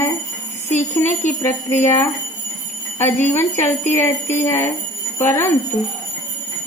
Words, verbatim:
सीखने की प्रक्रिया आजीवन चलती रहती है, परंतु